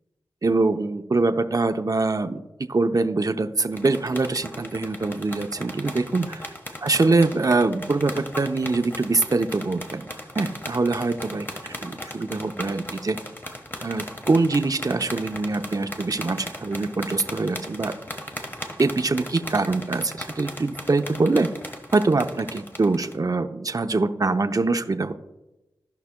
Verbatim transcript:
এবং পুরো ব্যাপারটা হয়তোবা কি করবেন বুঝে উঠতে পারতেছেন না। বেশ ভালো একটা সিদ্ধান্তহীনতার মধ্যে দিয়ে যাচ্ছেন। কিন্তু দেখুন আসলে আ পুরো ব্যাপারটা নিয়ে যদি একটু বিস্তারিত বলতেন, হ্যাঁ? তাহলে হয়তোবা একটু সুবিধা হতো আরকি যে আ কোন জিনিসটা আসলে নিয়ে আপনি আসলে বেশি মানসিকভাবে বিপর্যস্ত হয়ে যাচ্ছেন বা এর পিছনে কি কারণটা আছে সেটা একটু বিস্তারিত বললে হয়তোবা আপনাকে একটু স আ সাহায্য করতে আমার জন্য সুবিধা হতো।